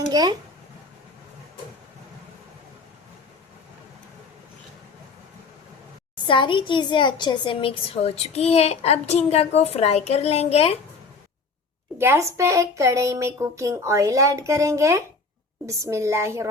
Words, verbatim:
सारी चीजें अच्छे से मिक्स हो चुकी है। अब झींगा को फ्राई कर लेंगे। गैस पे एक कढ़ाई में कुकिंग ऑयल ऐड करेंगे। बिस्मिल्लाहिर